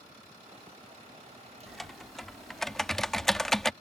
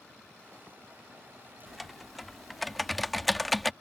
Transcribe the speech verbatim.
(no speech)